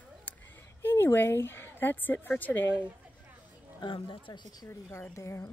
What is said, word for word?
Anyway, that's it for today. Um, that's our security guard there.